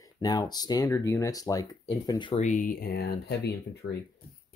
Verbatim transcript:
Now, standard units like infantry and heavy infantry